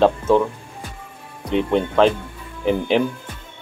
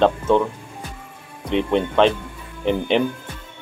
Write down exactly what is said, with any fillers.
adapter three point five millimeter